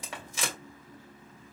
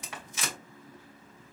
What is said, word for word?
(no speech)